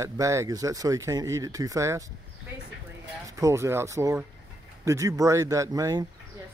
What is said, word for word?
That bag, is that so he can't eat it too fast? Basically, yeah. Just pulls it out slower. Did you braid that mane?